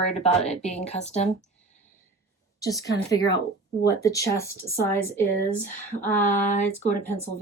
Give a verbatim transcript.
worried about it being custom. Just kind of figure out what the chest size is. Uh, it's going to Pennsylvania.